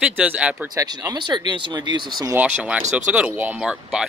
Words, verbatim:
It does add protection. I'm going to start doing some reviews of some wash and wax soaps. I'll go to Walmart, buy